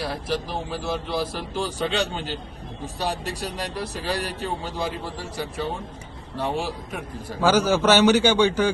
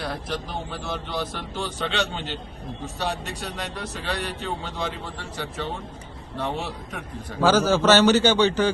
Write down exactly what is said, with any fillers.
ह्याच्यातनं उमेदवार जो असेल तो सगळ्याच म्हणजे नुसता अध्यक्ष नाही तर सगळ्या याची उमेदवारीबद्दल चर्चा होऊन नावं ठरतील. महाराज प्रायमरी काय बैठक